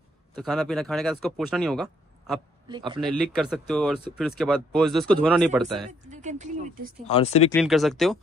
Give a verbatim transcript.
तो खाना पीना खाने का उसको पूछना नहीं होगा, आप अपने लिक कर सकते हो और फिर उसके बाद पोज दो, उसको धोना नहीं पड़ता है और इससे भी क्लीन कर सकते हो।